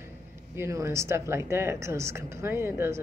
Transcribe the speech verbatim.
you know, and stuff like that, because complaining doesn't